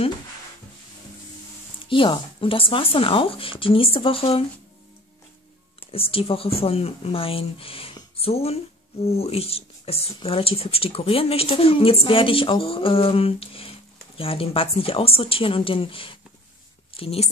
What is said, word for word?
Ja, und das war's dann auch. Die nächste Woche ist die Woche von meinem Sohn, wo ich es relativ hübsch dekorieren möchte. Und jetzt werde ich auch ähm, ja, den Batzen hier aussortieren und den, die nächste